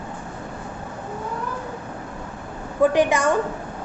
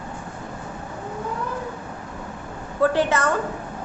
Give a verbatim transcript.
Put it down.